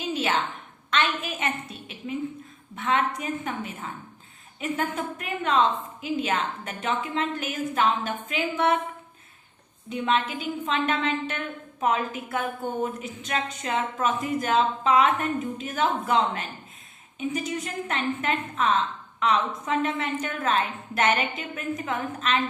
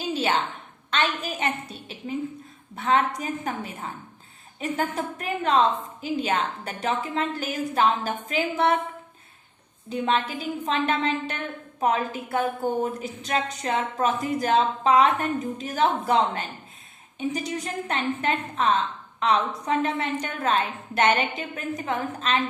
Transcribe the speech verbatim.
India, I A S T, it means Bharatiya Samvidhan, is the supreme law of India. The document lays down the framework, demarcating fundamental political code, structure, procedure, paths and duties of government, institutions, and sets out fundamental rights, directive principles and